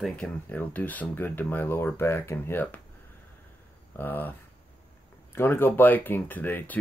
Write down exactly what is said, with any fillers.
thinking it'll do some good to my lower back and hip. Uh, gonna go biking today too.